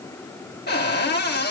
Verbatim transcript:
(no speech)